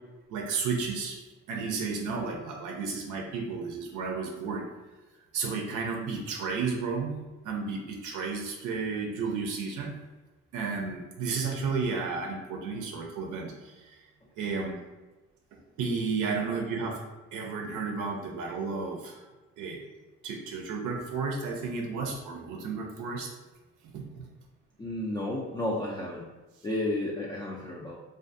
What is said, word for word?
like switches, and he says no, like uh, like this is my people, this is where I was born. So he kind of betrays Rome and be- betrays uh, Julius Caesar, and this is actually uh, an important historical event. Um, the I don't know if you have ever heard about the Battle of uh, Tu- Teutoburg Forest, I think it was, or Gutenberg Forest. No, no, I haven't. Eh, I, I haven't heard about.